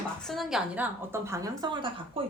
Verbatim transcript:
막 쓰는 게 아니라 어떤 방향성을 다 갖고 있